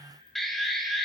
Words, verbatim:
(no speech)